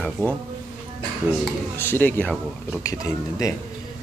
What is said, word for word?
하고 그 시래기하고 이렇게 돼 있는데